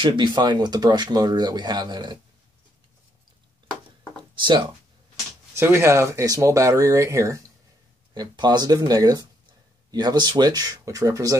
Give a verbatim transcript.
should be fine with the brushed motor that we have in it. So, so we have a small battery right here, a positive and negative. You have a switch, which represents